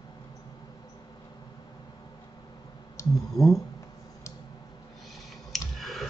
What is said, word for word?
Mhm.